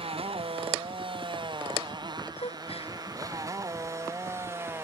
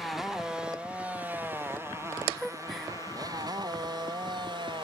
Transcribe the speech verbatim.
(no speech)